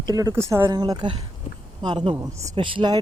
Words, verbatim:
വീട്ടിലെടുക്കുന്ന സാധനങ്ങളൊക്കെ മറന്നു പോകും. സ്പെഷ്യലായിട്ട്